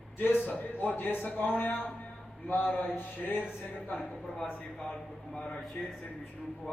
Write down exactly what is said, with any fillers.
ਜਿਸ ਉਹ ਜਿਸ ਕੌਣ ਆ? ਮਹਾਰਾਜ ਸ਼ੇਰ ਸਿੰਘ ਧਨਕ ਪ੍ਰਵਾਸੀ ਅਕਾਲ ਪੁਰਖ ਮਹਾਰਾਜ ਸ਼ੇਰ ਸਿੰਘ ਵਿਸ਼ਨੂੰ